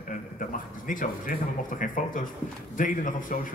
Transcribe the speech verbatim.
Uh, daar mag ik dus niks over zeggen. We mochten geen foto's delen nog op social